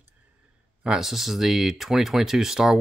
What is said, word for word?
All right, so this is the twenty twenty-two Star Wars